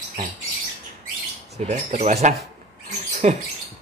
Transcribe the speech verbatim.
Nah, sudah terpasang.